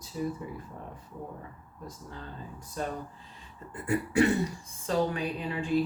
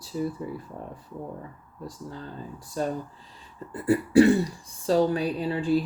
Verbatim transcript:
two, three, five, four. That's nine. So soulmate energy